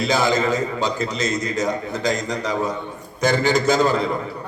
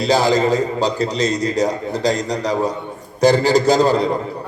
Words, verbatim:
എല്ലാ ആളുകള് ബക്കറ്റിൽ എഴുതിയിടുക. എന്നിട്ട് അതിന് എന്താവുക, തെരഞ്ഞെടുക്കുക എന്ന് പറഞ്ഞല്ലോ.